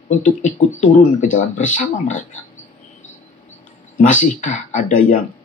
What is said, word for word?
untuk ikut turun ke jalan bersama mereka? Masihkah ada yang